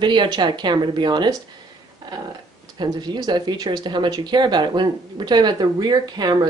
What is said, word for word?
video chat camera, to be honest. Uh, depends if you use that feature as to how much you care about it. When we're talking about the rear camera,